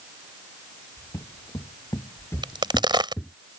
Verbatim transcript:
(no speech)